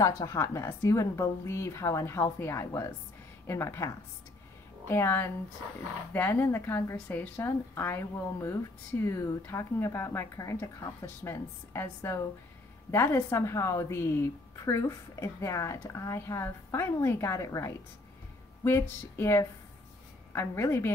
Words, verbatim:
such a hot mess. You wouldn't believe how unhealthy I was in my past. And then in the conversation, I will move to talking about my current accomplishments as though that is somehow the proof that I have finally got it right. Which, if I'm really being